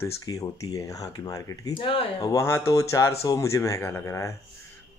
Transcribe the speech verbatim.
तो इसकी होती है यहाँ की मार्केट की, वहाँ तो चार सौ मुझे महंगा लग रहा है।